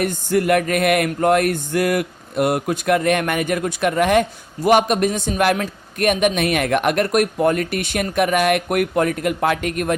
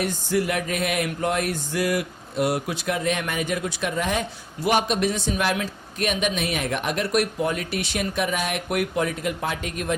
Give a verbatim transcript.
लड़ रहे हैं, एम्प्लॉयज़ कुछ कर रहे हैं, मैनेजर कुछ कर रहा है, वो आपका बिजनेस एनवायरनमेंट के अंदर नहीं आएगा। अगर कोई पॉलिटिशियन कर रहा है, कोई पॉलिटिकल पार्टी की